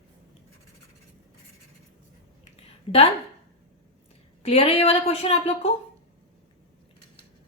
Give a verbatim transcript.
Done? Clear है ये वाला क्वेश्चन आप लोग को?